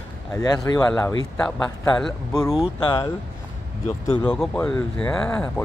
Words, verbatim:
Allá arriba la vista va a estar brutal. Yo estoy loco por, ya, por